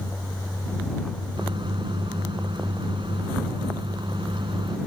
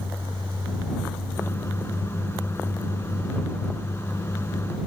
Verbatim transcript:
(no speech)